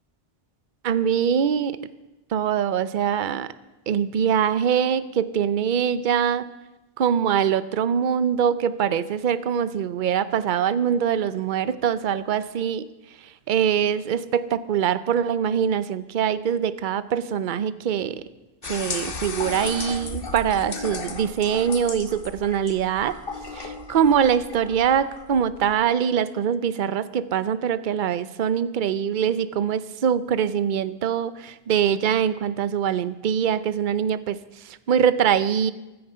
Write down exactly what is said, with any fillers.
A mí todo, o sea, el viaje que tiene ella como al otro mundo, que parece ser como si hubiera pasado al mundo de los muertos o algo así, es espectacular por la imaginación que hay desde cada personaje que, que figura ahí para su diseño y su personalidad, como la historia como tal y las cosas bizarras que pasan, pero que a la vez son increíbles y cómo es su crecimiento de ella en cuanto a su valentía, que es una niña pues muy retraída